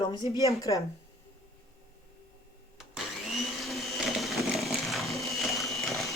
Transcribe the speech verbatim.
Zbijem krem.